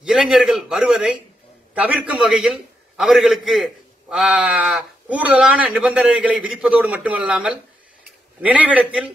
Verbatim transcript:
இளைஞர்கள் வருவதை தவிர்க்கும் வகையில் அவர்களுக்கு கூடுதலான நிபந்தனைகளை விதிப்பதோடு மட்டுமல்லாமல் நினைவிடத்தில்